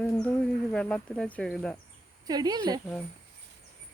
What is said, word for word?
എന്തോ വെള്ളത്തിലെ ചെടിയല്ലേ?